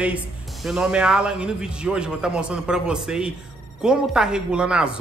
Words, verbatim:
Meu nome é Alan e no vídeo de hoje eu vou estar mostrando para você aí como tá regulando as